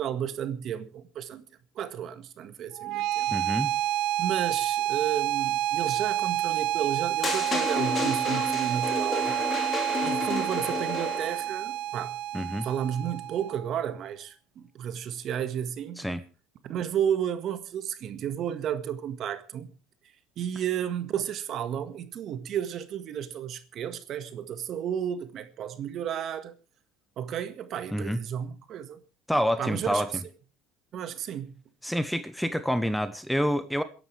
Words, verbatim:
Portugal bastante tempo, bastante tempo, quatro anos, também não foi assim muito tempo. Uhum. Mas hum, ele já, quando trabalhei com ele, já, ele já trabalhava muito natural. E como quando foi para a Inglaterra, pá, Uhum. falámos muito pouco agora, mais por redes sociais e assim. Sim. Mas vou, eu vou fazer o seguinte, eu vou-lhe dar o teu contacto e hum, vocês falam e tu tiras as dúvidas todas que eles que tens sobre a tua saúde, como é que podes melhorar, ok? Epá, e depois Uhum. dizes alguma coisa. Tá Pá, ótimo, mas eu tá acho que ótimo. sim. Eu acho que sim. Sim, fica, fica combinado. Eu, eu